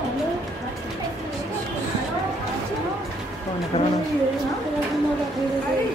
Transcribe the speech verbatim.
Oh, nakaraan.